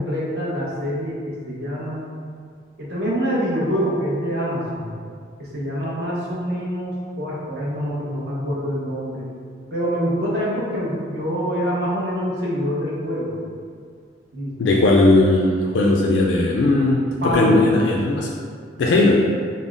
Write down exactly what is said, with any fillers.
completa la serie que se llama, que también es una de videojuegos, que es de Amazon, que se llama más o menos, o ahora no, no me acuerdo el nombre, pero me gustó también porque yo era más o menos un seguidor del juego. ¿De Listo. cuál juego sería de... mm, porque en, Halo. en- en Amazon. De Halo.